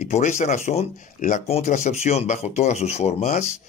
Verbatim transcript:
Y por esta razón, la contracepción bajo todas sus formas